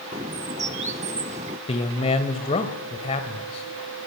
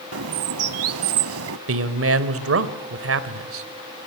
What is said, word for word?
The young man was drunk with happiness.